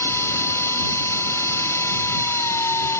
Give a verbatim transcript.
(no speech)